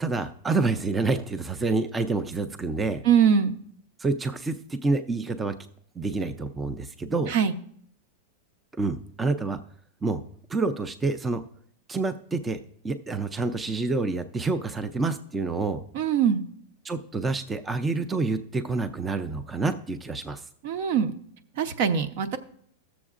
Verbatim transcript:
ただ、アドバイスいらないって言うとさすがに相手も傷つくんで、うん。そういう直接的な言い方はきできないと思うんですけど、はい。うん、あなたはもうプロとしてその決まってて、いや、あのちゃんと指示通りやって評価されてますっていうのをうん。ちょっと出してあげると言ってこなくなるのかなっていう気がします。うん。確かに、わた